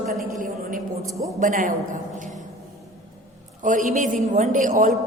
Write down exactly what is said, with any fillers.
करने के लिए उन्होंने पोर्ट्स को बनाया होगा। और इमेजिन वन डे ऑल